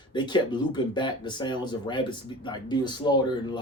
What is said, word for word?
they kept looping back the sounds of rabbits like being slaughtered and like